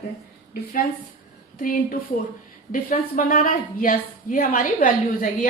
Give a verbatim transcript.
Difference three into four difference बना रहा है, यस, ये हमारी वैल्यू हो जाएगी।